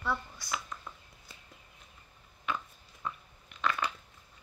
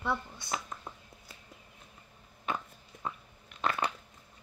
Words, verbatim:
bubbles.